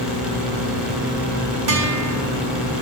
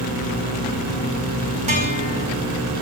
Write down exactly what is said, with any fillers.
(no speech)